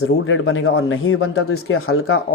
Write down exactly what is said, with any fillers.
ज़रूर रेड बनेगा, और नहीं भी बनता तो इसके हल्का